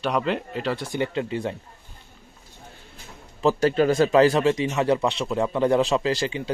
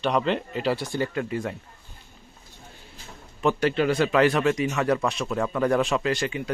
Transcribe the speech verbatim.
হবে এটা হচ্ছে সিলেক্টেড ডিজাইন। প্রত্যেকটা ড্রেসের প্রাইস হবে তিন হাজার পাঁচশো করে। আপনারা যারা শপে এসে কিনতে